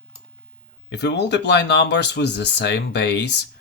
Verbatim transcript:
If we multiply numbers with the same base,